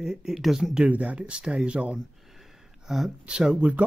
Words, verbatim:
it, it doesn't do that, it stays on. Uh, so we've got